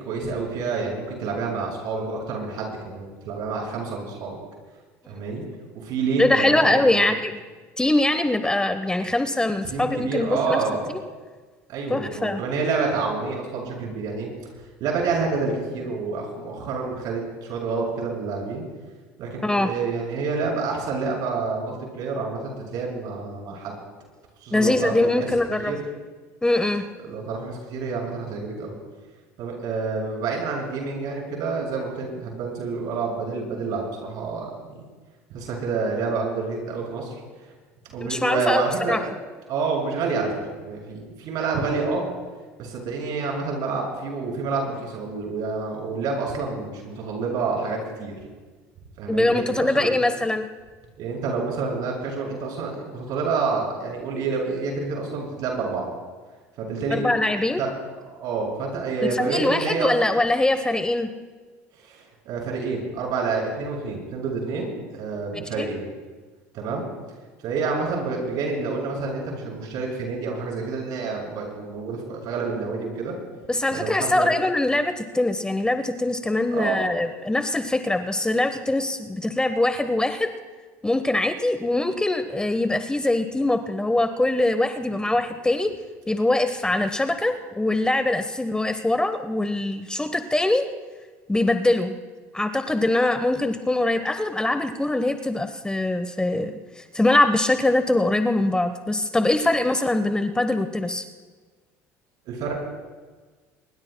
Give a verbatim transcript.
كويسه قوي فيها، يعني ممكن تلعبيها مع اصحابك واكتر من حد كمان، تلعبيها مع خمسه من اصحابك، فاهماني؟ وفي ده ده لين حلو كمان. قوي يعني. تيم يعني بنبقى يعني خمسة من تيم صحابي ممكن كبير، نخش نفس التيم. اه. ايوه، تحفة. وكمان هي لعبه تعاونيه اطفال بشكل كبير يعني. اللعبه دي عليها جدل كتير، ومؤخرا خدت شويه غلط كده من اللاعبين، لكن آه، اه، يعني هي لعبه احسن لعبه مالتي بلاير عامه تتلعب مع مع حد، خصوصا لو لذيذة دي، تعرفي ممكن ناس اجربها. كتير. م-م. لو تعرفي ناس كتير هي عامه هتعجبك قوي. طب آه، بعيدا عن الجيمنج يعني كده، زي ما قلت لك بحب انزل والعب بدل بدل بصراحه يعني. حاسسها كده لعبه اندر ريتد قوي في مصر، ومش مش معروفة و- قوي وعلى فكره بصراحة. اه، ومش غاليه على فكره يعني. في في ملاعب غاليه اه، بس صدقيني عامه الملعب فيه، وفي ملاعب رخيصه برضه، ويا- واللعب اصلا مش متطلبه حاجات كتير، بيبقى فاهماني؟ يعني انت متطلبة ايه اصلا، مثلا؟ يعني انت لو مثلا لاعب كاجوال، انت اصلا متطلبه يعني قول ايه، لو هي كده كده اصلا بتتلعب باربعه، أربع فبالتالي انت لاعبين اه، فانت هي لو الفريق هي كده كده الواحد هي ولا اصلا. ولا هي فريقين؟ آه، فريقين، اربع لاعب، اتنين واتنين، اتنين ضد اتنين، آه، ماشي. بفريقين. تمام. فهي عامة ب- بجانب لو قلنا مثلا ان انت مش مشترك في نادي او حاجة زي كده، لان هي بقت موجودة في في اغلب النوادي وكده. بس على فكرة آه، حاساها فانت قريبة من لعبة التنس، يعني لعبة التنس كمان اه، آه، نفس الفكرة، بس لعبة التنس بتتلعب واحد وواحد ممكن عادي، وممكن آه، يبقى فيه زي تيم اب، اللي هو كل واحد يبقى معاه واحد تاني بيبقى واقف على الشبكة، واللاعب الأساسي بيبقى واقف ورا، والشوط التاني بيبدلوا. اعتقد انها ممكن تكون قريب، اغلب العاب الكوره اللي هي بتبقى في في في ملعب بالشكل ده بتبقى قريبه من بعض. بس طب ايه الفرق مثلا بين البادل والتنس؟ الفرق